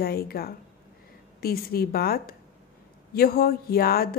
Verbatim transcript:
जाएगा। तीसरी बात, यह याद